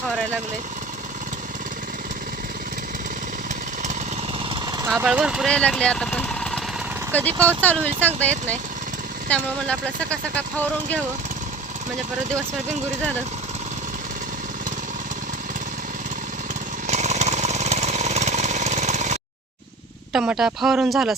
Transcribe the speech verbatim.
फवारायला लागले. आभाळ भरपूर यायला लागले आता, पण कधी पाऊस चालू होईल सांगता येत नाही. त्यामुळे मला आपलं सकाळ सकाळ फवारून घ्यावं, म्हणजे परत दिवसभर बिनगुरी झालं. टमाटा फवारून झाला